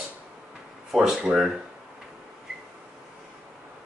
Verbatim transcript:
four squared.